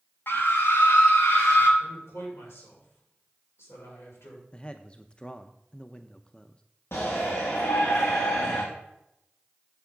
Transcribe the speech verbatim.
Let me point myself, said I after... The head was withdrawn, and the window closed.